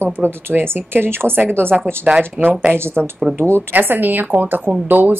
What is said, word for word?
quando o produto vem assim, porque a gente consegue dosar a quantidade, não perde tanto produto. Essa linha conta com doze